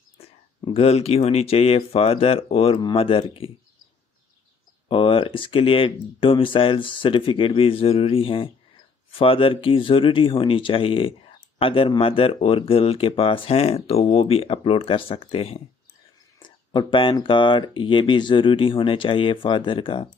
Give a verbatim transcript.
Girl की होनी चाहिए फादर और मदर की, और इसके लिए डोमिसाइल सर्टिफिकेट भी ज़रूरी है। फादर की ज़रूरी होनी चाहिए, अगर मदर और गर्ल के पास हैं तो वो भी अपलोड कर सकते हैं। और पैन कार्ड ये भी ज़रूरी होना चाहिए फादर का।